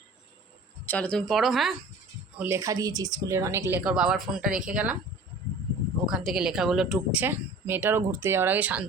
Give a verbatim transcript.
চলো তুমি পড়ো। হ্যাঁ, ও লেখা দিয়েছি, স্কুলের অনেক লেখা। বাবার ফোনটা রেখে গেলাম, ওখান থেকে লেখাগুলো টুকছে। মেয়েটারও ঘুরতে যাওয়ার আগে শান্তি